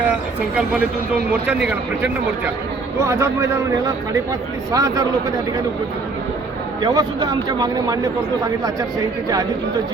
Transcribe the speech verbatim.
संकल्पनेतून जो मोर्चा निघाला, प्रचंड मोर्चा, तो आझाद मैदानावर नेला. साडेपाच ते सहा हजार लोक त्या ठिकाणी उपस्थित होते. तेव्हा सुद्धा आमच्या मागण्या मान्य करतो सांगितलं, आचारसंहितेच्या आधी तुमचं